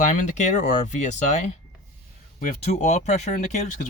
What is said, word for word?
time indicator, or our V S I. We have two oil pressure indicators because